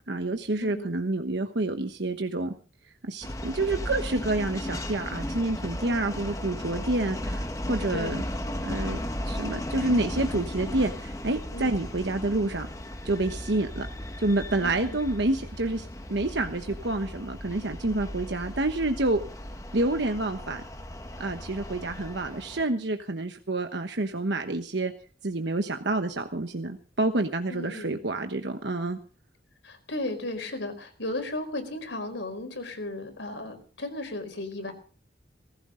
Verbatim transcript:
啊，尤其是可能纽约会有一些这种，啊，西就是各式各样的小店儿啊，纪念品店儿或者古着店，或者，呃，什么就是哪些主题的店，哎，在你回家的路上就被吸引了。就本本来都没想就是没想着去逛什么，可能想尽快回家，但是就流连忘返，啊，其实回家很晚了，甚至可能说，啊，顺手买了一些自己没有想到的小东西呢，包括你刚才说的水嗯。果啊这种，嗯。对对，是的，有的时候会经常能就是，呃，真的是有一些意外。